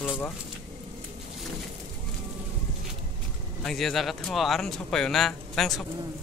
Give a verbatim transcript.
लोगो आं जे जागा थांगो आरो सपायो ना नों सब